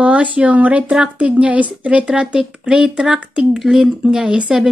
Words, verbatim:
Tapos, yung retracted niya is, retracted, retracted length niya is seven